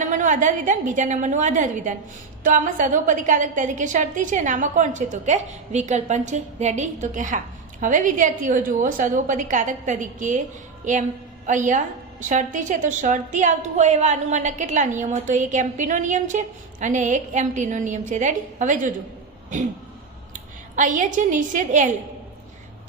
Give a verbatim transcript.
નંબરનું આધાર વિધાન, બીજા નંબરનું આધાર વિધાન. તો આમાં સર્વોપરીકારક તરીકે શરતી છે અને આમાં કોણ છે? તો કે વિકલ્પન છે. રેડી? તો કે હા. હવે વિદ્યાર્થીઓ જુઓ, સર્વોપરીકારક તરીકે એમ અહીંયા શરતી છે, તો શરતી આવતું હોય એવા અનુમાનના કેટલા નિયમો? તો એક એમપીનો નિયમ છે અને એક એમટીનો નિયમ છે. રેડી? હવે જોજો, અહીંયા છે નિષેધ એલ.